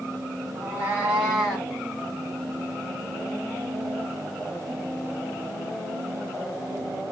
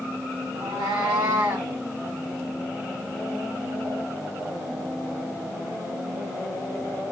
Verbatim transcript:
(no speech)